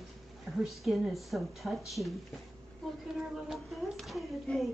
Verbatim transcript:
her skin is so touchy. Look at her little biscuit.